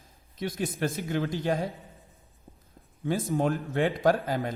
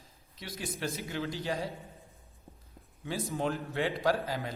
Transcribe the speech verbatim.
कि उसकी specific gravity क्या है, मीन्स मोल वेट पर एम एल।